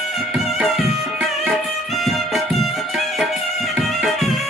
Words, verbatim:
(no speech)